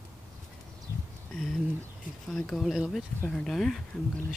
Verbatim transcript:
And if I go a little bit further, I'm gonna